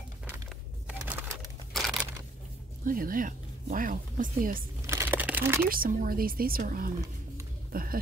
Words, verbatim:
Look at that. Wow. What's this? Oh, here's some more of these. These are um the